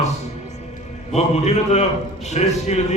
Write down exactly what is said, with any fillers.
В будинок шесть